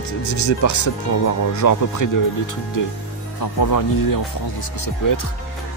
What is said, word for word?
divisé par sept pour avoir euh, genre à peu près de, les trucs des... Enfin pour avoir une idée en France de ce que ça peut être.